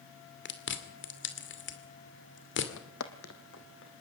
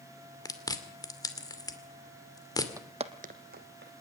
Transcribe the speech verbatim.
(no speech)